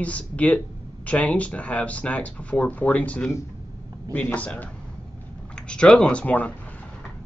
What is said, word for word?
Please get changed and have snacks before reporting to the media center. Struggling this morning.